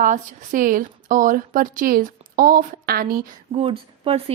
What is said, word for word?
last sale or purchase of any goods proceeds